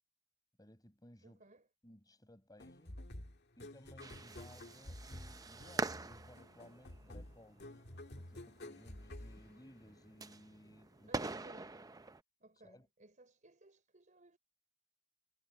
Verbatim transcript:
Era tipo um jogo okay. de estratégia e também jogava atualmente pré-polo. Tipo de ilhas e. Ok, esse acho, esse acho que já ouvi.